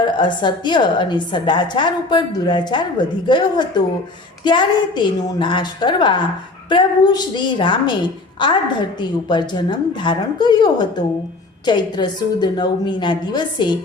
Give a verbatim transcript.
અસત્ય અને સદાચાર ઉપર દુરાચાર વધી ગયો હતો, ત્યારે તેનો નાશ કરવા પ્રભુ શ્રી રામે આ ધરતી ઉપર જન્મ ધારણ કર્યો હતો. ચૈત્ર સુદ નવમીના દિવસે